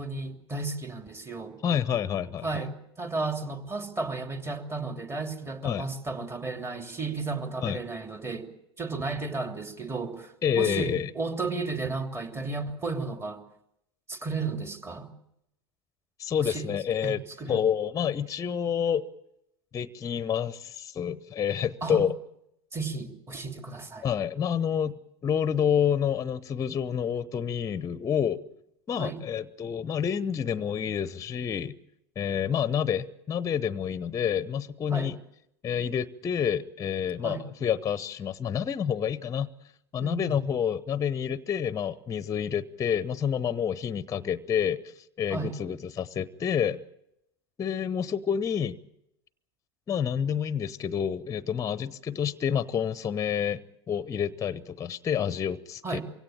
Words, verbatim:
当に大好きなんですよ。はいはいはいはいはい。はい。ただ、そのパスタもやめちゃったので、大好きだったはい。パスタも食べれないし、ピザも食べはい。れないので、ちょっと泣いてたんですけど、えもしえ、オートミールでなんかイタリアっぽいものが作れるんですか？教え、そうですね。え、えーっ作れる。と、まあ一応できます。えーっあ、と、ぜひ教えてください。はい。まああの、ロールドのあの粒状のオートミールを、まあ、はい。えーっと、まあレンジでもいいですし、えーまあ鍋、鍋でもいいので、まあそこに、はい。えー入れて、えーまあはい。ふやかします。まあ鍋の方がいいかな。まあ、うん鍋のうん。方、鍋に入れて、まあ水入れて、まあそのままもう火にかけて、えーはい。ぐつぐつさせて、で、もうそこに、まあ何でもいいんですけど、えっとまあ味付けとして、まあコンソメを入れたりとかして味をつけはい。